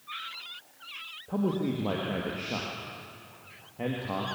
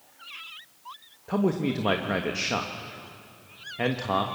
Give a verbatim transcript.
Come with me to my private shop. And Tom